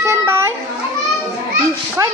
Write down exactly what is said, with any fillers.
Chân bye. Bye.